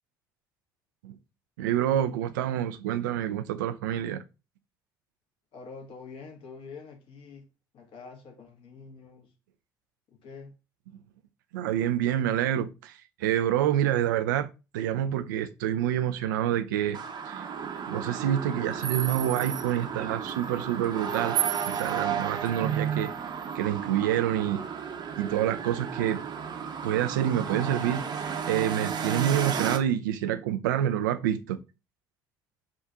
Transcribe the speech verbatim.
Hey bro, ¿cómo estamos? Cuéntame, ¿cómo está toda la familia? Ahora todo bien, todo bien aquí en la casa con los niños. ¿Tú qué? Ah, bien, bien, me alegro. Eh, bro, mira, la verdad te llamo porque estoy muy emocionado de que, no sé si viste que ya salió el nuevo iPhone y está súper, súper brutal. O sea, la nueva tecnología que, que le incluyeron y, y todas las cosas que puede hacer y me puede servir, eh, me tiene muy emocionado y quisiera comprármelo, ¿lo has visto?